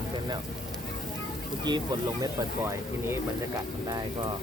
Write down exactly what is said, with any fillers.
เป็นแล้วเมื่อกี้ฝนลงเม็ดปล่อยๆทีนี้บรรยากาศมันได้ก็